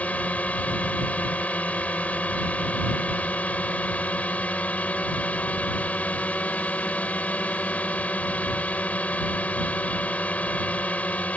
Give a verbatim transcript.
(no speech)